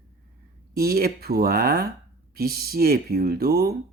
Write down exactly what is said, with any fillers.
이에프와 비씨의 비율도